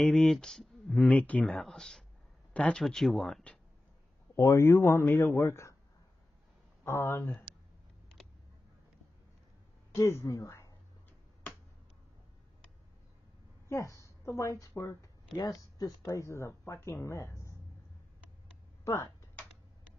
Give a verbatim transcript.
Maybe it's Mickey Mouse. That's what you want. Or you want me to work on Disneyland. Yes, the lights work. Yes, this place is a fucking mess. But